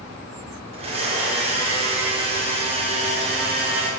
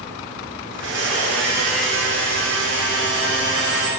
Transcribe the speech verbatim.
(no speech)